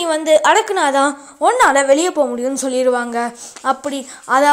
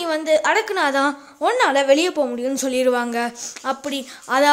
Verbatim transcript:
நீ வந்து அடக்குனாதான் உன்னால் வெளியே போக முடியும்னு சொல்லிடுவாங்க. அப்படி அதான்